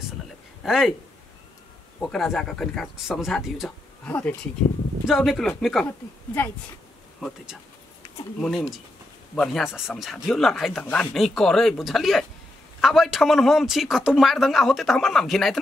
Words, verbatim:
ए ओकरा जाके कनिका समझा दियो जा। होते ठीक है जाओ निकलो निकल होते जाई छी होते जा मुनीम जी बढ़िया से समझा दियो लड़ाई दंगा नहीं करे बुझलिए। अब ठमन हम छी कतु मार दंगा होते तो हमर नाम घिनाइत